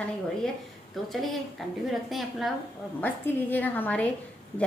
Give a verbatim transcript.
नहीं हो रही है। तो चलिए कंटिन्यू रखते हैं अपना और मस्ती लीजिएगा हमारे